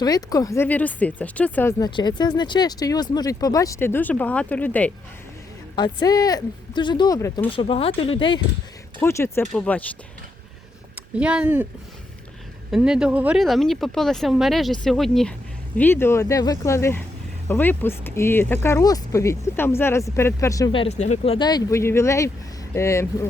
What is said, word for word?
швидко завіруситься. Що це означає? Це означає, що його зможуть побачити дуже багато людей. А це дуже добре, тому що багато людей хочуть це побачити. Я не договорила, мені попалося в мережі сьогодні відео, де виклали випуск і така розповідь. Ну, там зараз перед першим вересня викладають, бо ювілей